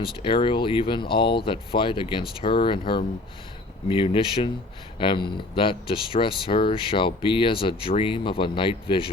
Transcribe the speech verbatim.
against Ariel, even all that fight against her and her munition, and that distress her, shall be as a dream of a night vision.